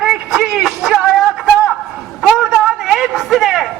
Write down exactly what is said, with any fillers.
Bekçi işçi ayakta. Buradan hepsine